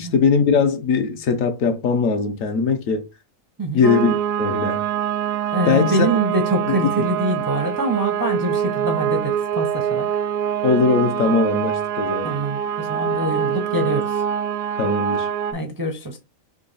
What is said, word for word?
İşte benim biraz bir setup yapmam lazım kendime ki Hı hı. girebileyim öyle. Ee, Belki sen benim de çok kaliteli değil bu arada ama bence bir şekilde hallederiz paslaşarak. olur olur, tamam, anlaştık o zaman. Tamam. O zaman bir uyum bulup geliyoruz. Tamamdır. Haydi görüşürüz.